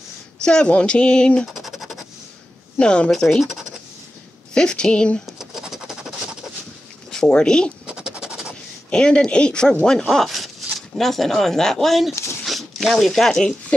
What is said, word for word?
seventeen, number three, fifteen, forty, and an eight for one off. Nothing on that one. Now we've got a